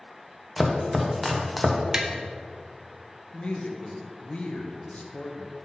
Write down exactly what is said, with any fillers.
Music was weird, discordant.